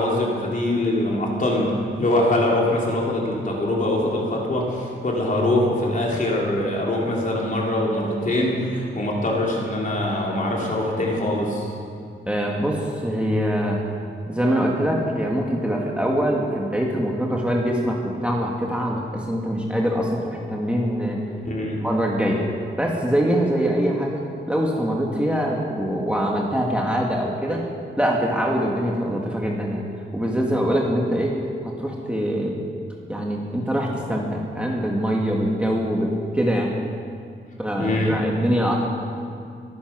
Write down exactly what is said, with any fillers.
الوظيفة دي اللي معطلني، اللي هو هل اروح مثلا واخد التجربه واخد الخطوه، ولا هروح في الاخر اروح مثلا مره ومرتين وما اضطرش ان انا ما اعرفش اروح تاني خالص. آه، بص، هي زي ما انا قلت لك، هي ممكن تبقى في الاول كبدايتها مرهقه شويه لجسمك وبتاع، وهتتعب هتحس ان انت مش قادر اصلا تروح التمرين المره الجايه، بس زيها زي اي حاجه لو استمريت فيها و- وعملتها كعاده او كده، لا هتتعود والدنيا تبقى لطيفه جدا يعني. وبالذات زي ما بقولك ان انت ايه هتروح ت... يعني انت رايح تستمتع، فاهم، بالميه بالجو بال- كده يعني، مم. فالدنيا